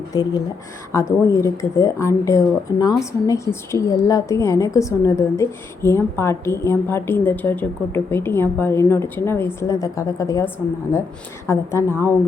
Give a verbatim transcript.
தெரியல, அதுவும் இருக்குது. அண்டு நான் சொன்ன ஹிஸ்ட்ரி எல்லாத்தையும் எனக்கு சொன்னது வந்து என் பாட்டி. என் பாட்டி இந்த சர்ச்சுக்கு கூப்பிட்டு போயிட்டு என் பா என்னோடய சின்ன வயசில் அந்த கதை கதையாக சொன்னாங்க. அதைத்தான் நான்